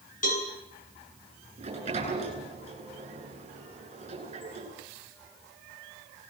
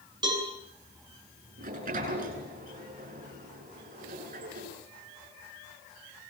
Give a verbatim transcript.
(no speech)